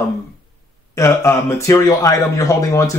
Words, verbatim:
um, uh, uh, material item you're holding on to.